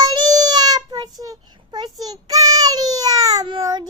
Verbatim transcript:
Moria, posi, posi, caria, moria.